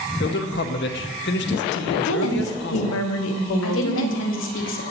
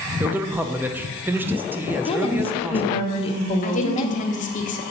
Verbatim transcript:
Filter and cod liver finished his tea as early as half nine. I didn't intend to speak so